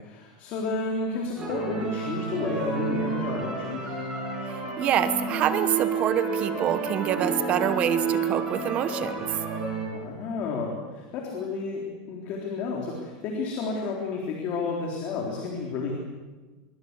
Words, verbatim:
So then, can support really change the way that we manage our emotions? Yes, having supportive people can give us better ways to cope with emotions. Wow, that's really good to know. So thank you so much for helping me figure all of this out. This is going to be really